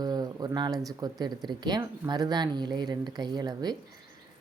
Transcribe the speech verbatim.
ஒரு நாலஞ்சு கொத்து எடுத்திருக்கேன். மருதாணி இலை ரெண்டு கையளவு,